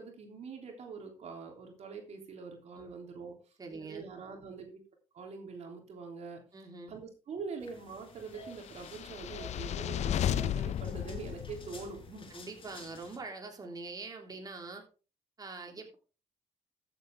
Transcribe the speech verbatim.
அதுக்கு இம்மீடியட்டா ஒரு கா ஒரு தொலைபேசியில ஒரு கால் வந்துரும். சரிங்க. இல்ல யாராவது வந்து வீட்ல காலிங் பெல் அமுத்துவாங்க. ம்ஹ்ம். அந்த சூழ்நிலைய மாத்துறதுக்கு இந்த பிரபஞ்சம் வந்து எனக்கு உதவி பண்ணுது, உதவி பண்ணுதுன்னு எனக்கே தோணும். கண்டிப்பாங்க. ரொம்ப அழகா சொன்னீங்க. ஏன் அப்டின்னா, ஆ எப்